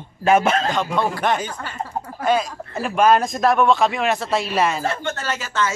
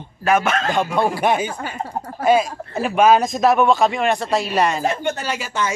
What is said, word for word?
Davao, Davao guys. Eh, ano ba? Nasa Davao ba kami o nasa Thailand? Saan ba talaga tayo?